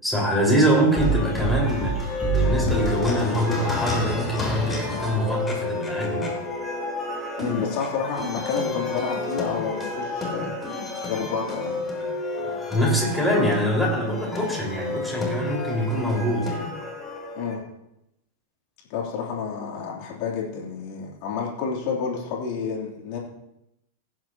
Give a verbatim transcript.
صح، لذيذة. وممكن تبقى كمان بالنسبة لجونا اللي هو بيبقى حر، يمكن يكون مغطى فتبقى أجمل. بس صعب أروح على المكان اللي بنطلع فيه أو ضربات نفس الكلام يعني. لا أنا بقول لك أوبشن، يعني أوبشن كمان ممكن يكون موجود يعني. امم لا بصراحة أنا بحبها جدا يعني، عمال كل شوية بقول لأصحابي نت